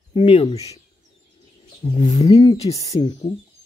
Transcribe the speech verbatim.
menos vinte e cinco